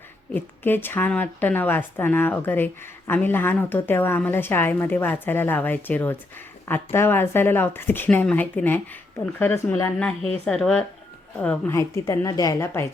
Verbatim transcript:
इतके छान वाटतं ना वाचताना वगैरे. आम्ही लहान होतो तेव्हा आम्हाला शाळेमध्ये वाचायला लावायचे रोज. आत्ता वाचायला लावतात की नाही माहिती नाही, पण खरंच मुलांना हे सर्व माहिती त्यांना द्यायला पाहिजे.